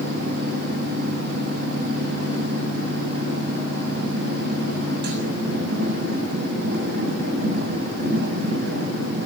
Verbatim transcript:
(no speech)